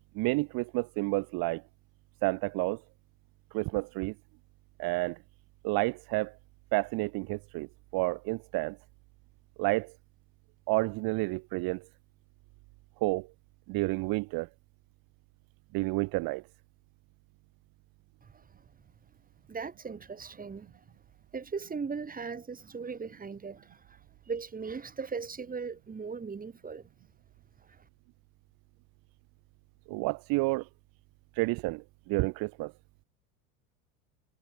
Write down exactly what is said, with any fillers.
Many Christmas symbols like Santa Claus, Christmas trees, and lights have fascinating histories. For instance, lights originally represents hope during winter, during winter nights. That's interesting. Every symbol has a story behind it, which makes the festival more meaningful. So what's your tradition during Christmas?